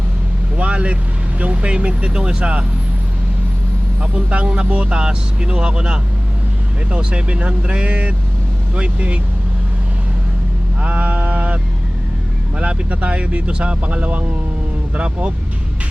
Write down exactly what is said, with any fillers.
wallet, yung payment nitong isa papuntang Nabotas, kinuha ko na. Ito seven hundred twenty-eight. At malapit na tayo dito sa pangalawang drop off.